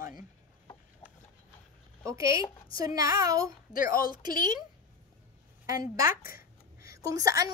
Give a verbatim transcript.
Okay? So now, they're all clean and back kung saan